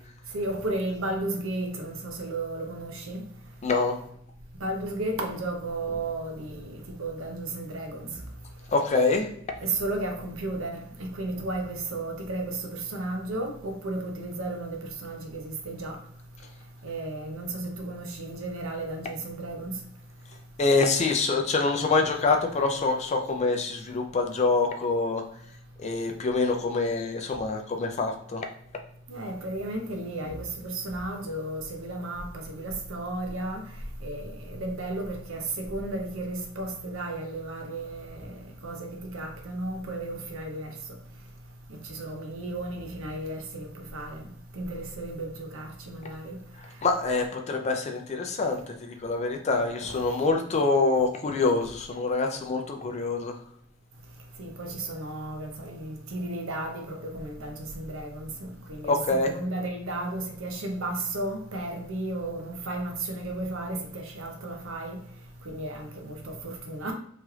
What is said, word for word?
Sì, oppure il Baldur's Gate, non so se lo, lo conosci. No. Baldur's Gate è un gioco di tipo Dungeons and Dragons. Ok. È solo che è a computer e quindi tu hai questo, ti crei questo personaggio oppure puoi utilizzare uno dei personaggi che esiste già. Eh, non so se tu conosci in generale Dungeons and Dragons. Eh sì, so, cioè non ci ho mai giocato, però so, so come si sviluppa il gioco e più o meno come, insomma, come è fatto. Eh, praticamente lì hai questo personaggio, segui la mappa, segui la storia e, ed è bello perché a seconda di che risposte dai alle varie cose che ti capitano puoi avere un finale diverso e ci sono milioni di finali diversi che puoi fare. Ti interesserebbe giocarci magari? Ma eh, potrebbe essere interessante, ti dico la verità, io sono molto curioso, sono un ragazzo molto curioso. Sì, poi ci sono so, i tiri dei dadi proprio come in Dungeons and Dragons, quindi okay. Se date il dado, se ti esce basso perdi o non fai un'azione che vuoi fare, se ti esce alto la fai, quindi è anche molto a fortuna.